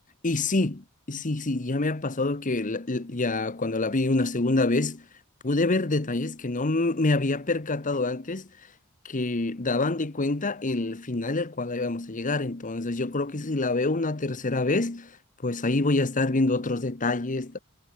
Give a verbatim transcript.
Y sí, sí, sí, ya me ha pasado que la- l- ya cuando la vi una segunda vez pude ver detalles que no m- me había percatado antes que daban de cuenta el final al cual íbamos a llegar. Entonces yo creo que si la veo una tercera vez, pues ahí voy a estar viendo otros detalles,